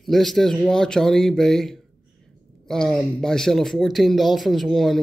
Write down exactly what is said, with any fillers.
List this watch on eBay. Um, I sell a fourteen Dolphins one.